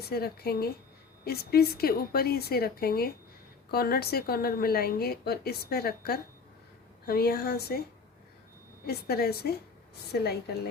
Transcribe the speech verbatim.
से रखेंगे, इस पीस के ऊपर ही इसे रखेंगे, कॉर्नर से कॉर्नर मिलाएंगे और इस पर रखकर हम यहाँ से इस तरह से सिलाई कर लेंगे।